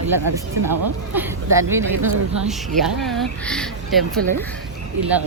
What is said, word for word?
ఇలా నడుస్తున్నాము. దాని మీద ఏదో టెంపుల్ ఇలా